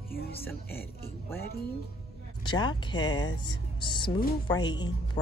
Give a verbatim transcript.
Use them at a wedding. Jock has smooth writing.